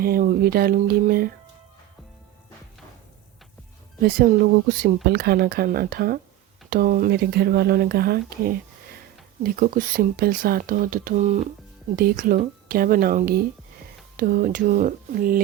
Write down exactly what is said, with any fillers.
वो भी डालूँगी मैं। वैसे उन लोगों को सिंपल खाना खाना था, तो मेरे घर वालों ने कहा कि देखो कुछ सिंपल सा तो, तो तुम देख लो क्या बनाओगी। तो जो